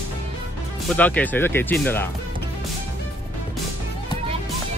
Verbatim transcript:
不知道给谁，是给静的啦。